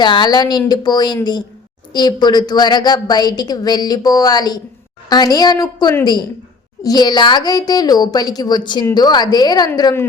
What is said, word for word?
చాలా నిండిపోయింది, ఇప్పుడు త్వరగా బయటికి వెళ్ళిపోవాలి అని అనుకుంది. ఎలాగైతే లోపలికి వచ్చిందో అదే రంధ్రం